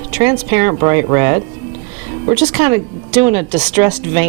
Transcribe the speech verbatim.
transparent bright red. We're just kind of doing a distressed vein